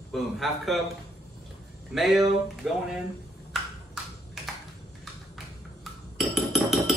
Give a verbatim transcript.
Boom, half cup mayo going in.